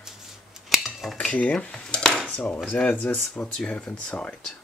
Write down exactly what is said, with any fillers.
Okay, so that's, that's what you have inside.